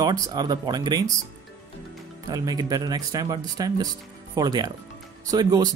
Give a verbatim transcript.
dots are the pollen grains. I'll make it better next time, but this time just follow the arrow. So it goes